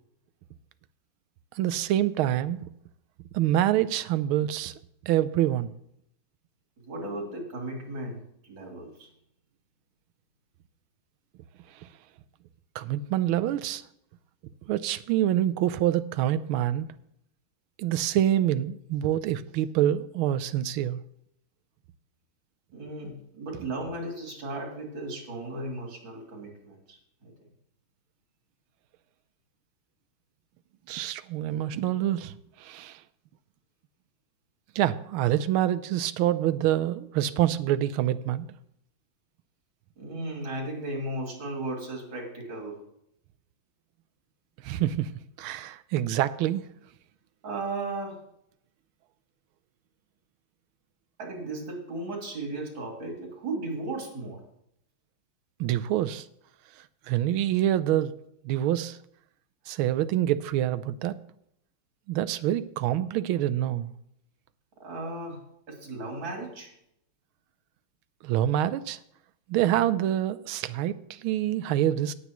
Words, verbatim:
At the same time, a marriage humbles everyone. What about the commitment levels? Commitment levels, which mean when we go for the commitment, it's the same in both if people are sincere. Mm, but love marriage start with a stronger emotional commitments, I think. Strong emotional. Yeah, arranged marriages start with the responsibility commitment. Mm, I think the emotional versus practical. Exactly. Uh, I think this is the too much serious topic. Like who divorce more? Divorce. When we hear the divorce, say everything get fear about that. That's very complicated no. Uh, it's love marriage. Love marriage, they have the slightly higher risk